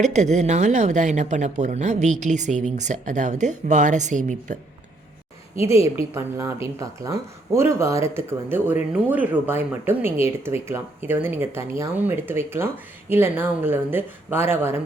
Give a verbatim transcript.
அடுத்தது நாலாவதாக என்ன பண்ண போகிறோன்னா வீக்லி சேவிங்ஸு, அதாவது வார சேமிப்பு. இதை எப்படி பண்ணலாம் அப்படின்னு பார்க்கலாம். ஒரு வாரத்துக்கு வந்து ஒரு நூறு ரூபாய் மட்டும் நீங்கள் எடுத்து வைக்கலாம். இதை வந்து நீங்கள் தனியாகவும் எடுத்து வைக்கலாம், இல்லைன்னா உங்களை வந்து வார வாரம்